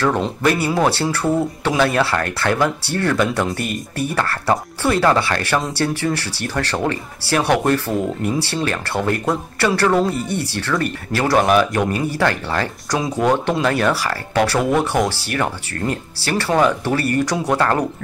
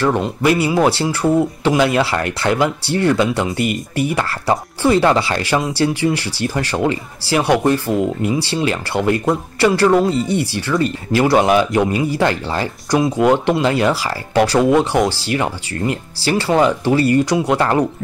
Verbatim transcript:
之龙为明末清初东南沿海、台湾及日本等地第一大海盗，最大的海商兼军事集团首领，先后归附明清两朝为官。郑芝龙以一己之力扭转了有明一代以来中国东南沿海饱受倭寇袭扰的局面，形成了独立于中国大陆